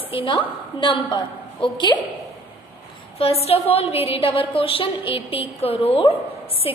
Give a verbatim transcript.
in a number. Okay. First of all, we read our question. eighty crore